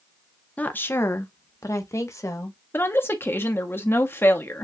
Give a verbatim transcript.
Not sure, but I think so. But on this occasion there was no failure.